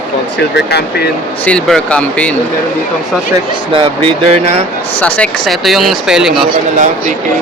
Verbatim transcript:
Silver Campin. Silver Campin. So, meron dito ang Sussex na breeder na. Sussex, ito yung spelling, oh. Mura na lang, three K.